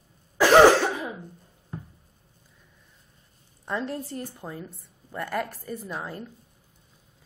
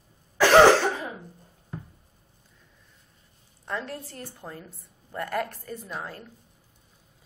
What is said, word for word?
I'm going to use points where x is nine